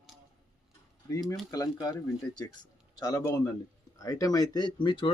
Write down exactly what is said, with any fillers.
premium Kalamkari vintage checks చాలా బాగుందండి item అయితే మీరు చూడ